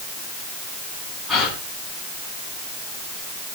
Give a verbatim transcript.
(no speech)